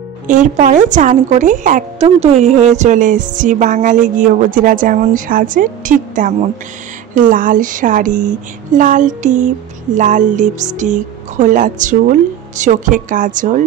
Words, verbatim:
এরপরে চান করে একদম তৈরি হয়ে চলে এসেছি। বাঙালি গৃহবধূরা যেমন সাজে ঠিক তেমন, লাল শাড়ি, লাল টিপ, লাল লিপস্টিক, খোলা চুল, চোখে কাজল,